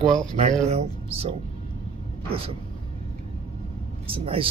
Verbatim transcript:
Well, Maxwell. Yeah. So, listen, it's a nice